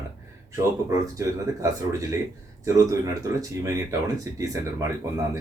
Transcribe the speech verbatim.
Shop പ്രവർത്തിച്ചു വരുന്നത് കാസർഗോഡ് ജില്ലയിൽ ചെറുവത്തൂരിനടുത്തുള്ള ചീമേനി ടൗണിൽ സിറ്റി സെൻറ്റർ മാളിൽ ഒന്നാം നില.